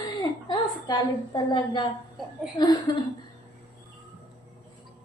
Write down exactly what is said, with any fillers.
Ah, sakalit talaga.